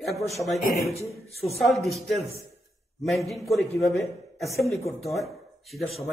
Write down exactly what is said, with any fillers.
এরপর সবাইকে বলেছি সোশ্যাল ডিস্টেন্স মেনটেন করে কিভাবে অ্যাসেম্বলি করতে হয় সেটা সবাই